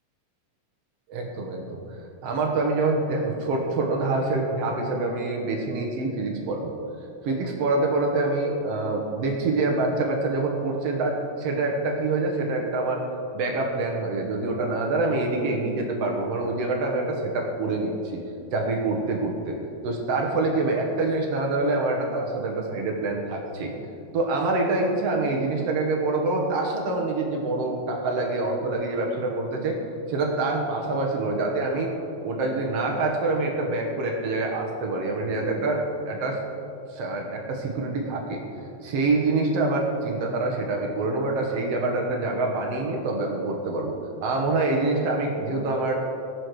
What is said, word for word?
একদম, একদম। আমার তো আমি যখন দেখো ছোট, ছোট ধাসে ধাপ হিসাবে আমি বেছে নিয়েছি ফিজিক্স পড়ানো। ফিজিক্স পড়াতে, পড়াতে আমি আ দেখছি যে বাচ্চা-কাচ্চা যখন পড়ছে দা সেটা একটা কি হয়ে যায়, সেটা একটা আমার ব্যাকআপ প্ল্যান হয়ে যায়। যদি ওটা না দাঁড়ায় আমি এইদিকে এগিয়ে যেতে পারবো। কারণ ওই জায়গাটা আমি একটা সেটআপ করে নিচ্ছি চাকরি করতে, করতে। তো তার ফলে কি হবে একটা জিনিস না দাঁড়ালে আমার একটা তার সাথে একটা সাইডে প্ল্যান থাকছেই। তো আমার এটাই ইচ্ছা আমি এই জিনিসটাকে আগে বড় করব। তার সাথে আমার নিজের যে বড় টাকা লাগে, অর্থ লাগে যে ব্যবসাটা করতে চাই সেটা তার পাশাপাশি নয়। যাতে আমি ওটা যদি না কাজ করে আমি একটা ব্যাক করে একটা জায়গায় আসতে পারি। আমি যাতে একটা একটা সা একটা সিকিউরিটি থাকে। সেই জিনিসটা আমার চিন্তাধারা সেটা আমি করে নেবো। একটা সেই জায়গাটা একটা জায়গা বানিয়ে নিয়ে তবে আমি করতে পারবো। আমার মনে হয় এই জিনিসটা আমি যেহেতু আমার